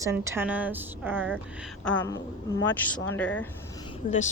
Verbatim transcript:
antennas are um, much slender. This